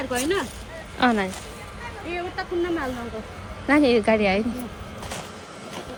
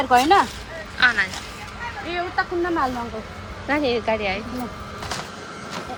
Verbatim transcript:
होइन अँ नानी यो उता कुन्ना माल्नु अङ्कल नानी गाडी आयो